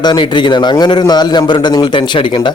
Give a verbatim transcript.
ഇട്ടിരിക്കുന്നതാണ്. അങ്ങനെ ഒരു നാല് നമ്പർ ഉണ്ട്, നിങ്ങൾ ടെൻഷൻ അടിക്കേണ്ട.